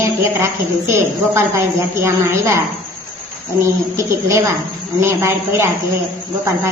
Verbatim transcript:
એક રાખેલી છે. ગોપાલભાઈ જ્યાંથી આમાં આવ્યા એની ટિકિટ લેવા અને બહાર પડ્યા કે ગોપાલભાઈ